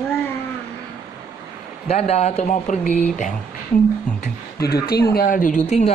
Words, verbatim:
Dadah, tuh mau pergi. Juju tinggal, Juju tinggal.